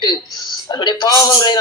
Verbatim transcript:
அவருடைய பாவங்களை